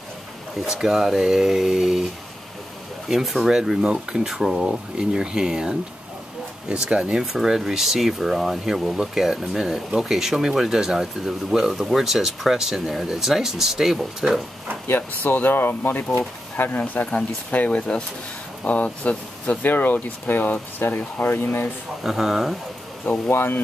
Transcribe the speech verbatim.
It's got a infrared remote control in your hand. It's got an infrared receiver on here. We'll look at it in a minute. Okay, show me what it does now. The, the, the, the word says press in there. It's nice and stable too. Yep. So there are multiple patterns that can display with us. Uh, the the zero display of static hard image. Uh huh. The one